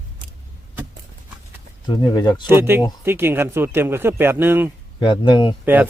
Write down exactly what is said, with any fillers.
สูตรนี้ก็อยากสูตรที่ที่กิ่งขันสูตรเต็มก็คือแปดหนึ่งแปดหนึ่งแปด